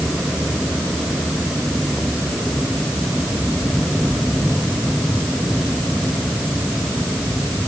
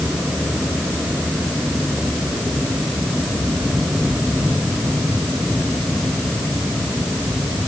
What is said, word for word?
(no speech)